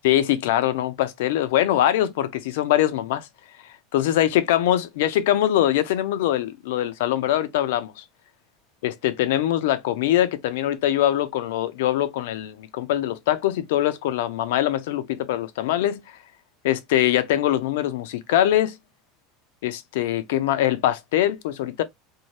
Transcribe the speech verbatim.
Sí, sí, claro, ¿no? Un pastel, bueno, varios, porque sí son varias mamás. Entonces ahí checamos, ya checamos lo, ya tenemos lo del, lo del salón, ¿verdad? Ahorita hablamos. Este, tenemos la comida, que también ahorita yo hablo con lo, yo hablo con el, mi compa el de los tacos, y tú hablas con la mamá de la maestra Lupita para los tamales. Este, ya tengo los números musicales. Este, ¿qué ma- El pastel, pues ahorita.